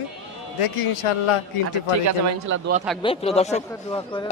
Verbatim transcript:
দেখি ইনশাআল্লাহ কিনতে পারি। ঠিক আছে ভাই, ইনশাআল্লাহ দোয়া থাকবে। প্রিয় দর্শক দোয়া করে